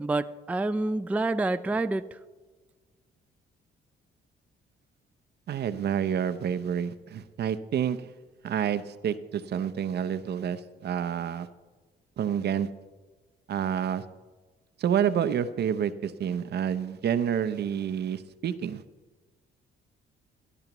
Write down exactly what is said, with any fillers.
but I'm glad I tried it. I admire your bravery. I think I'd stick to something a little less uh, pungent. Uh, so, what about your favorite cuisine? Uh, generally speaking,